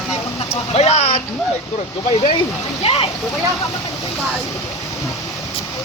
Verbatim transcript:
Bayad! Ay, kurang, dumay na eh. Kumaya ka matagpapay.